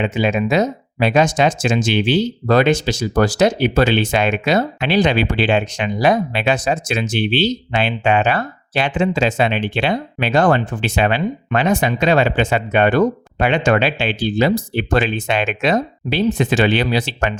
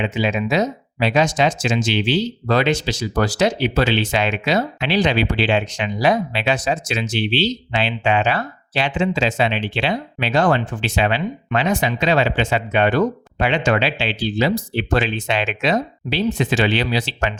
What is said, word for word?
இடத்துலேருந்து mega star Chiranjeevi birthday special poster இப்போ release ஆயிருக்கு. அனில் ராவிபுடி டைரக்ஷனில் mega star Chiranjeevi, Nayanthara, Catherine Teresa நடிக்கிற மெகா ஒன் ஃபிஃப்டி செவன் మన శంకర వరప్రసాద్ గారు படத்தோட டைட்டில் கிளிம்ஸ் இப்போ ரிலீஸ் ஆயிருக்கு. பீம் சிசிரோலியோ மியூசிக் பண்ற